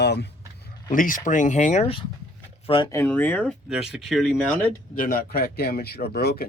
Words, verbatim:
Um, leaf spring hangers, front and rear. They're securely mounted. They're not crack damaged or broken.